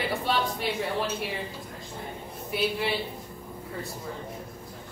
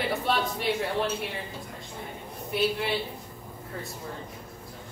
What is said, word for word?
A Flop's favorite. I want to hear favorite curse word.